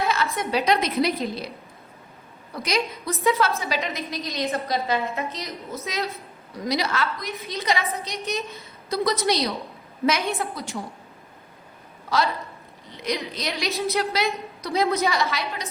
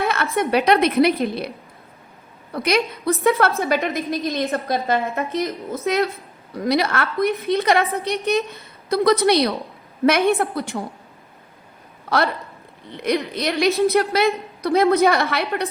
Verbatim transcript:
है आपसे बेटर दिखने के लिए, ओके okay? वो सिर्फ आपसे बेटर दिखने के लिए ये सब करता है, ताकि उसे मैंने आपको ये फील करा सके कि तुम कुछ नहीं हो, मैं ही सब कुछ हूँ। और ये रिलेशनशिप में तुम्हें मुझे हाई